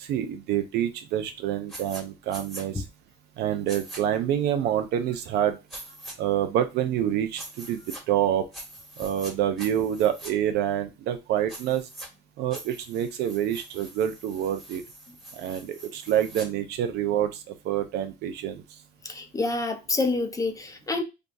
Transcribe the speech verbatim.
See, they teach the strength and calmness. And uh, climbing a mountain is hard, uh, but when you reach to the, the top, uh, the view, the air, and the quietness, uh, it makes a very struggle to worth it. And it's like the nature rewards effort and patience. Yeah, absolutely. And